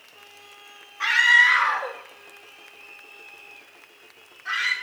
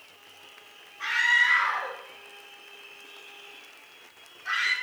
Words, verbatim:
(no speech)